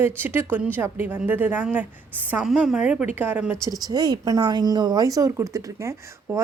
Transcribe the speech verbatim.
வச்சுட்டு கொஞ்சம் அப்படி வந்தது தாங்க. செம்ம மழை பிடிக்க ஆரம்பிச்சிருச்சு. இப்போ நான் இங்கே வாய்ஸ் ஓவர் கொடுத்துட்ருக்கேன்.